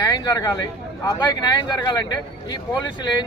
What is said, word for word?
న్యాయం జరగాలి. ఆ అబ్బాయికి న్యాయం జరగాలంటే ఈ పోలీసులు ఏం